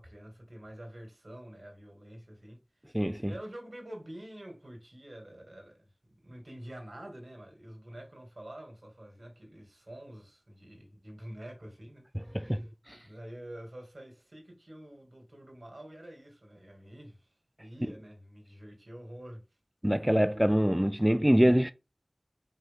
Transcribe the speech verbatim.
a criança tem mais aversão, né, a violência, assim. Sim, sim. Era um jogo bem bobinho, curtia, era, era, não entendia nada, né, mas os bonecos não falavam, só faziam aqueles sons de, de boneco, assim, né. Daí eu só sei que eu tinha o Doutor do Mal e era isso, né, e a mim ia, né, me divertia horror. Naquela época não, não te nem entendia